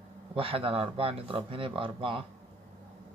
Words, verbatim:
واحد على أربعة نضرب هنا يبقى أربعة